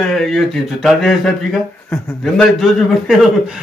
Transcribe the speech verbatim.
यो जुत्ता चाहिँ यस्तो टिका जम्मै जो जो